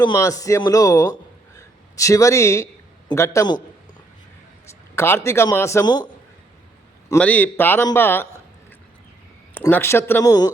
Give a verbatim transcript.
మాస్యములో చివరి ఘట్టము కార్తీక మాసము, మరి ప్రారంభ నక్షత్రము